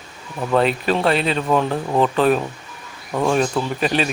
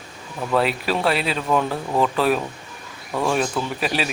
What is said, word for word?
ബൈക്കും കയ്യിലിരിപ്പുണ്ട്, ഓട്ടോയും അതുപോലെ തുമ്പിക്കൈയിലിരിക്കും.